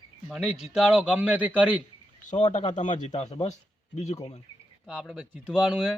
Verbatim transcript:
મને જીતાડો ગમે તે કરી સો ટકા તમારે જીતાડશો બસ બીજું કોમન તો આપણે બસ જીતવાનું છે